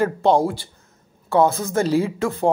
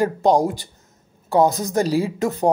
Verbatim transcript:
pouch causes the lead to fall